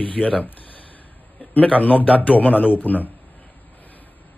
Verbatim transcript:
hear them. Make a knock that door, man, and open them.